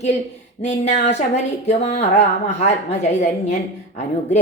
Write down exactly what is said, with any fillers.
നിന്നാശ ഫലിക്കുമാറാ മഹാത്മചൈതന്യൻ അനുഗ്രഹ